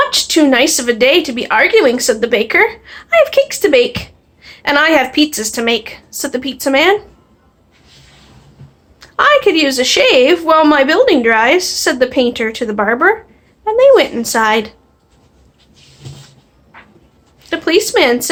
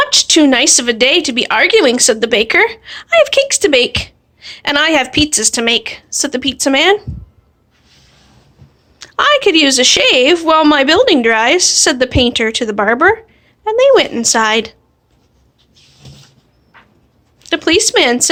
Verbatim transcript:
"Not too nice of a day to be arguing," said the baker. "I have cakes to bake." "And I have pizzas to make," said the pizza man. "I could use a shave while my building dries," said the painter to the barber, and they went inside. The policeman said,